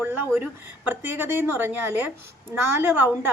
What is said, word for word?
ഉള്ള ഒരു പ്രത്യേകത എന്ന് പറഞ്ഞാൽ നാല് റൗണ്ട്